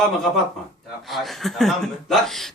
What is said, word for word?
Ama kapatma. Tamam, tamam mı? Lan